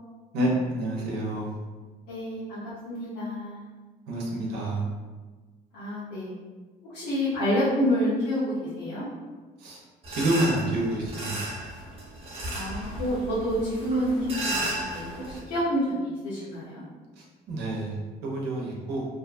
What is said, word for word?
네, 안녕하세요. 네, 반갑습니다. 반갑습니다. 아 네. 혹시 반려동물 키우고 계세요? 지금은 안 키우고 있습니다. 아 어 저도 지금은 키우고 있는데 혹시 키워 본 적이 있으신가요? 네. 키워본 적은 있고